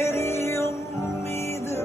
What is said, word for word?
तेरी